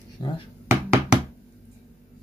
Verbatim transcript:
Знаешь?